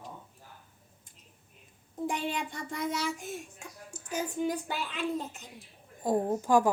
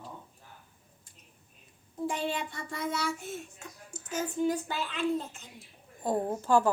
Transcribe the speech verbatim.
Und dann der Papa sagt, das müsst bei anlecken. Oh, Papa